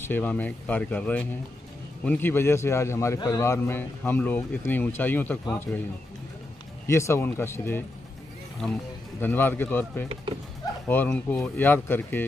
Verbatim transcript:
सेवा में कार्य कर रहे हैं। उनकी वजह से आज हमारे परिवार में हम लोग इतनी ऊंचाइयों तक पहुंच गए हैं। ये सब उनका श्रेय हम धन्यवाद के तौर पे और उनको याद करके